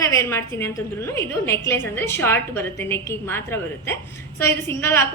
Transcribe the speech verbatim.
Wear ಮಾಡ್ತೀನಿ ಅಂತಂದ್ರೂ ಇದು ನೆಕ್ಲೆಸ್ ಅಂದರೆ ಶಾರ್ಟ್ ಬರುತ್ತೆ, ನೆಕ್ಕಿಗೆ ಮಾತ್ರ ಬರುತ್ತೆ. ಸೊ ಇದು ಸಿಂಗಲ್ ಹಾಕೋ